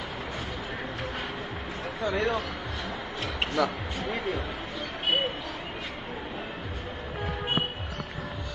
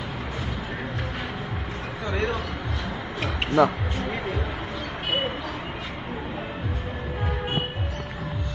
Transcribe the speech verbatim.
No.